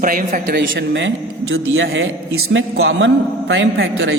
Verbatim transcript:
prime factorisation में जो दिया है इसमें कॉमन प्राइम फैक्टराइजेशन